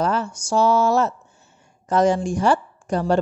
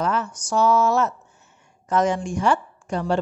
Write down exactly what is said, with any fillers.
sholat. Kalian lihat gambar